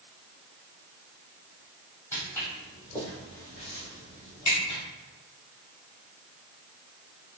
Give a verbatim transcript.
(no speech)